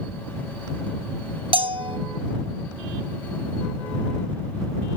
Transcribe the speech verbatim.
(no speech)